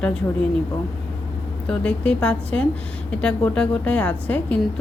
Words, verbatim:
ঝরিয়ে নিব। তো দেখতেই পাচ্ছেন এটা গোটা গোটাই আছে, কিন্তু